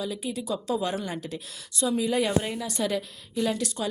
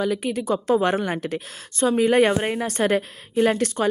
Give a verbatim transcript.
వాళ్ళకి ఇది గొప్ప వరం లాంటిది. సో మీలో ఎవరైనా సరే ఇలాంటి స్కాలర్